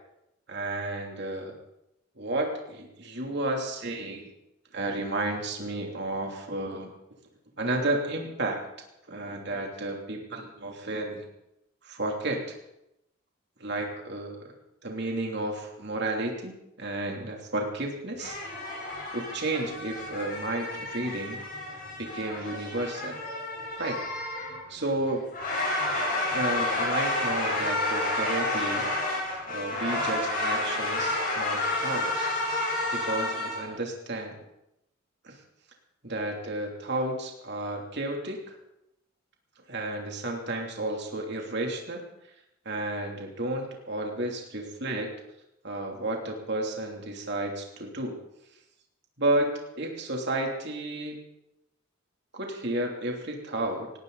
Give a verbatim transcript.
And uh, what y- you are saying uh, reminds me of uh, another impact uh, that uh, people often forget, like uh, the meaning of morality and forgiveness would change if uh, mind reading became universal, right? So, uh, right now, like uh, currently, uh, we judge actions, not thoughts, because we understand that uh, thoughts are chaotic and sometimes also irrational and don't always reflect uh, what a person decides to do. But if society could hear every thought,